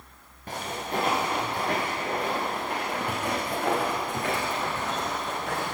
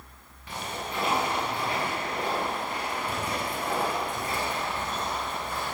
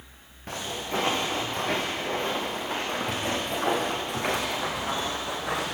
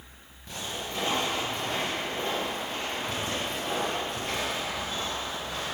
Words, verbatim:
(no speech)